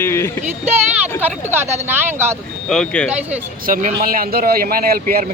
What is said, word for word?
ఇదే అది కరెక్ట్ కాదు, అది న్యాయం కాదు. ఓకే, దయచేసి. సో మిమ్మల్ని అందరూ ఇమానుయల్ పిఆర్